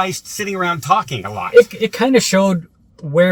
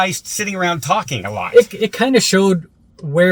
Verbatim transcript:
sitting around talking a lot. It, it kind of showed where